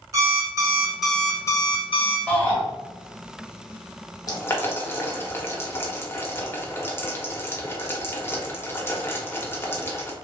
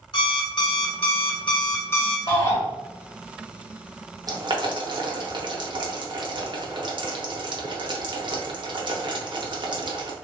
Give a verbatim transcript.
(no speech)